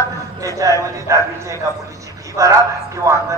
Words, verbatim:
त्याच्याऐवजी दहावीचे एका मुलीची फी भरा किंवा